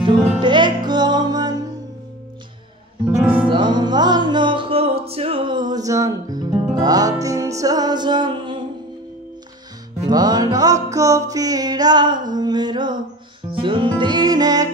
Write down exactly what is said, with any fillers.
टूटे को मन सम्हाल्न खोज्छु झन् आतिन्छ झन् मनको पीडा मेरो सुन्दिने